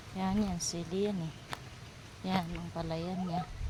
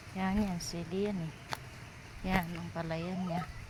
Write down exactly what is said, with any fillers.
Yan, yan, sili yan eh. Yan, ang palayan niya.